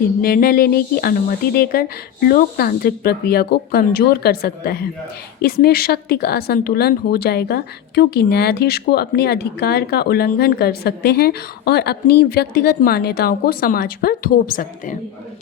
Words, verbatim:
निर्णय लेने की अनुमति देकर लोकतांत्रिक प्रक्रिया को कमज़ोर कर सकता है। इसमें शक्ति का असंतुलन हो जाएगा क्योंकि न्यायाधीश को अपने अधिकार का उल्लंघन कर सकते हैं और अपनी व्यक्तिगत मान्यताओं को समाज पर थोप सकते हैं।